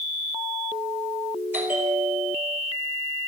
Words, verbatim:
(no speech)